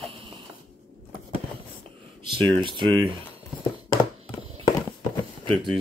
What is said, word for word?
Series three. Pick these